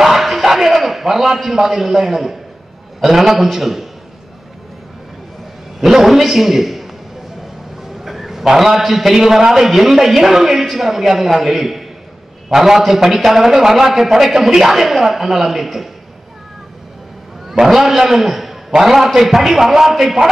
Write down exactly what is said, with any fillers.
வரலாற்று தான் இறங்கும், வரலாற்றின் பாதையில் தான் இறங்கும். அது நல்லா புரிஞ்சுக்கணும். இதெல்லாம் உண்மை செய்யுது. வரலாற்றில் தெளிவு வராத எந்த இனமும் எழுச்சி பெற முடியாதுங்கிறாங்க. வரலாற்றை படிக்காதவர்கள் வரலாற்றை படைக்க முடியாது என்கிறார் அண்ணல் அம்பேத்கர். வரலாறு என்ன? வரலாற்றை படி, வரலாற்றை பட